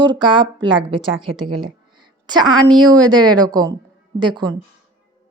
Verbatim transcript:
তোর কাপ লাগবে চা খেতে গেলে। চা নিয়েও এদের এরকম, দেখুন